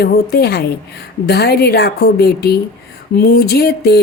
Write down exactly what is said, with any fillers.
होते हैं। धैर्य रखो बेटी, मुझे तेरे